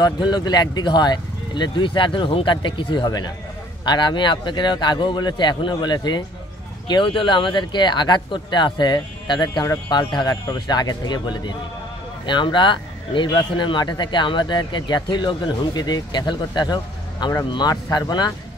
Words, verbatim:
দশজন লোক যদি একদিকে হয় তাহলে দুই চারজন হুঙ্কারতে কিছুই হবে না। আর আমি আপনাকে আগেও বলেছি এখনও বলেছি, কেউ যদি আমাদেরকে আঘাত করতে আসে তাদেরকে আমরা পাল্টা আঘাত করবো, সেটা আগে থেকে বলে দিয়েছি। আমরা নির্বাচনের মাঠে থেকে আমাদেরকে যতই লোকজন হুমকি দিয়ে ক্যান্সেল করতে আসুক আমরা মাঠ ছাড়বো না,